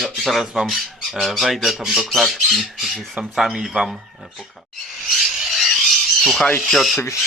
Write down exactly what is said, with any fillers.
Zaraz wam wejdę tam do klatki z samcami i wam pokażę. Słuchajcie, oczywiście